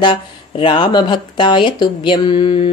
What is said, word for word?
रामभक्ताय तुभ्यम्।